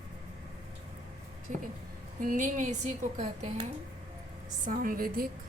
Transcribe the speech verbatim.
ठीक है। हिंदी में इसी को कहते हैं सांविधिक